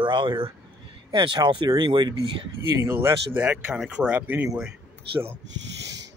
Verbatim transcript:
out here. And it's healthier anyway to be eating less of that kind of crap anyway. So